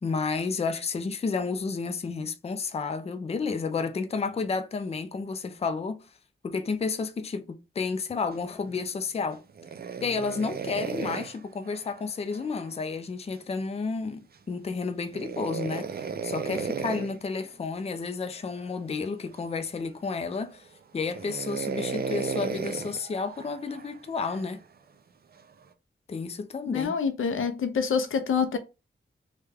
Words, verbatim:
Mas eu acho que se a gente fizer um usozinho assim responsável, beleza. Agora tem que tomar cuidado também, como você falou, porque tem pessoas que, tipo, têm, sei lá, alguma fobia social. E aí elas não querem mais, tipo, conversar com seres humanos. Aí a gente entra num, num terreno bem perigoso, né? Só quer ficar ali no telefone, às vezes achou um modelo que converse ali com ela, e aí a pessoa substitui a sua vida social por uma vida virtual, né? Tem isso Não, também. e é, tem pessoas que estão